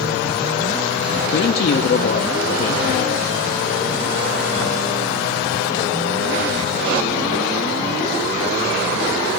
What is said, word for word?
Waiting to use the ball. Okay.